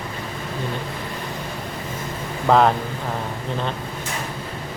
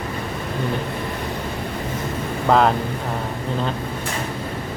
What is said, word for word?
นี่นะบานอ่านี่นะฮะ